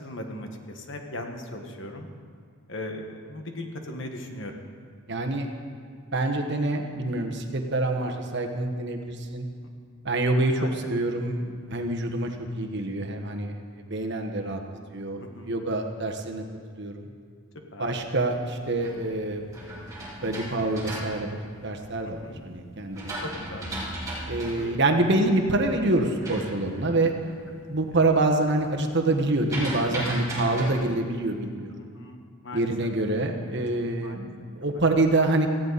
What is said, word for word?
Katılmadım açıkçası. Hep yalnız çalışıyorum. Eee, ama bir gün katılmayı düşünüyorum. Yani, bence dene. Bilmiyorum, bisikletle aran varsa cycling deneyebilirsin. Hı hı. Ben yogayı çok Aynen. seviyorum. Hem vücuduma çok iyi geliyor hem, hani, beynen de rahatlatıyor. Hı hı. Yoga derslerine katılıyorum. Süper. Başka, işte, eee, body power vs. bu tip dersler de var. Hani, kendine Çok güzel. Eee, yani, bir belli bir para veriyoruz spor salonuna ve bu para bazen, hani, acıtabiliyor, değil mi? Bazen, hani, pahalı da gelebiliyor, Hı bilmiyorum, hı. yerine Maalesef. göre. Eee, Maalesef. o parayı da, hani